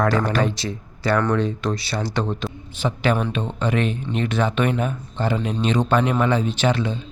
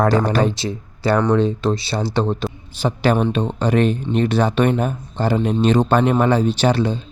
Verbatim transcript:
काळे म्हणायचे, त्यामुळे तो शांत होतो. सत्या म्हणतो, अरे नीट जातोय ना? कारण निरूपाने मला विचारलं